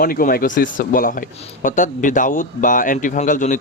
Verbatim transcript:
Onychomycosis বলা হয়। অর্থাৎ দাউদ বা অ্যান্টিফাঙ্গাল জনিত